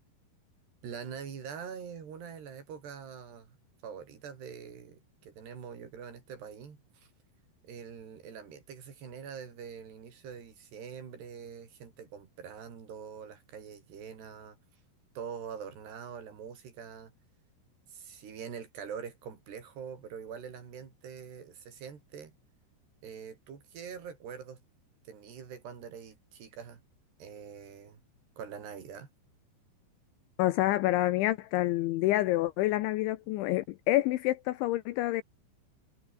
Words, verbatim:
La Navidad es una de las épocas favoritas de, que tenemos, yo creo, en este país. El, el ambiente que se genera desde el inicio de diciembre, gente comprando, las calles llenas, todo adornado, la música. Si bien el calor es complejo, pero igual el ambiente se siente. Eh, ¿tú qué recuerdos tenís de cuando erais chicas eh, con la Navidad? O sea, para mí hasta el día de hoy la Navidad como es, es mi fiesta favorita de